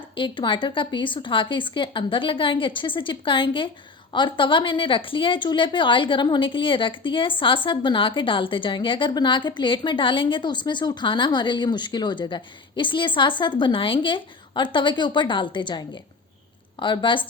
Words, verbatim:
एक टमाटर का पीस उठा के इसके अंदर लगाएंगे, अच्छे से चिपकाएंगे। और तवा मैंने रख लिया है चूल्हे पे, ऑयल गर्म होने के लिए रख दिया है। साथ साथ बना के डालते जाएंगे। अगर बना के प्लेट में डालेंगे तो उसमें से उठाना हमारे लिए मुश्किल हो जाएगा, इसलिए साथ साथ बनाएंगे और तवे के ऊपर डालते जाएंगे। और बस